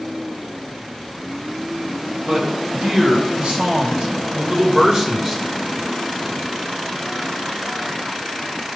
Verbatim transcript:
But here, the Psalms, the little verses